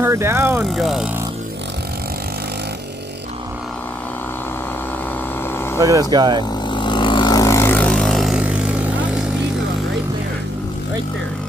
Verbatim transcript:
her down, Gus. Look at this guy. Right there. Right there.